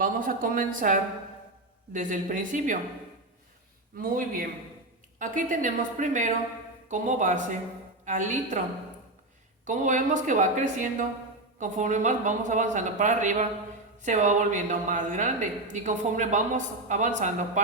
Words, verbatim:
Vamos a comenzar desde el principio. Muy bien. Aquí tenemos primero como base al litro. Como vemos que va creciendo, conforme más vamos avanzando para arriba, se va volviendo más grande. Y conforme vamos avanzando para